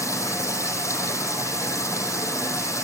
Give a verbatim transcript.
(no speech)